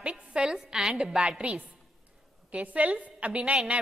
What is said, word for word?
cells and batteries. Okay, cells அப்படினா என்ன